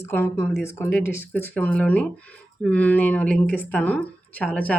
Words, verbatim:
Discount తీసుకోండి. డిస్క్రిప్షన్లోని నేను link ఇస్తాను. చాలా చాలా